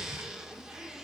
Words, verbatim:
(no speech)